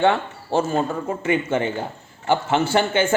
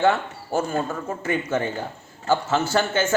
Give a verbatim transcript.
और मोटर को ट्रिप करेगा। अब फंक्शन कैसा